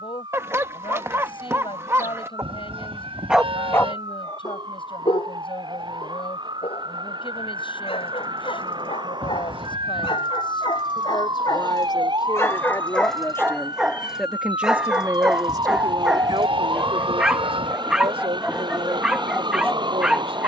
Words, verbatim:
both American C, like the Charlie companions, and then we'll talk Mister Hawkins over, we will, and we'll give him his share, to be sure, for all his kindness. Sweethearts, wives, and kindred had not rushed in, that the congested mayor was taking on Alpine for groceries. Also, there were official orders.